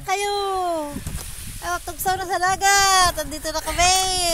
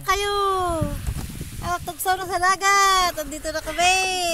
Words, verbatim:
Kayo! Ay, magtugsaw na sa dagat. Andito na kami.